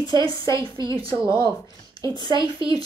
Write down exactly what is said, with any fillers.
It is safe for you to love. It's safe for you